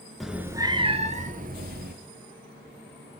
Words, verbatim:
(no speech)